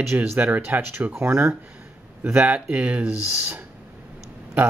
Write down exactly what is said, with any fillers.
edges that are attached to a corner, that is uh,